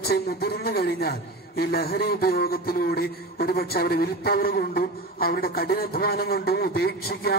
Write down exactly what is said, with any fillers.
പക്ഷെ മുതിർന്നു കഴിഞ്ഞാൽ ഈ ലഹരി ഉപയോഗത്തിലൂടെ ഒരുപക്ഷെ അവരുടെ വിൽപ്പവർ കൊണ്ടും അവരുടെ കഠിനാധ്വാനം കൊണ്ടും ഉപേക്ഷിക്കാൻ